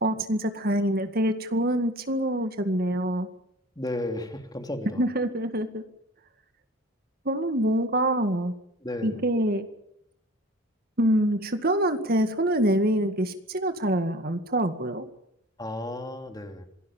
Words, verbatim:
어 진짜 다행이네요. 되게 좋은 친구셨네요. 네. 감사합니다. 저는 뭔가 네. 이게 음 주변한테 손을 내미는 게 쉽지가 잘 않더라고요. 아 네.